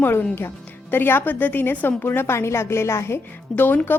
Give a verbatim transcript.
मळून घ्या. तर या पद्धतीने संपूर्ण पाणी लागलेलं आहे. दोन कप